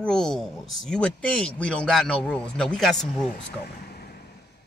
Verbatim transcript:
rules. You would think we don't got no rules. No, we got some rules going.